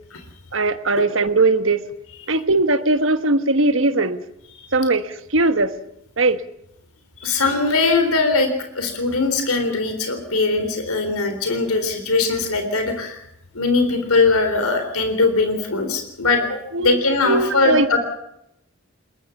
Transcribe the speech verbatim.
I, or else I'm doing this. I think that is all some silly reasons, some excuses, right? Somewhere the like students can reach uh, parents uh, in urgent situations like that. Many people are, uh, tend to bring phones, but they can offer Like, a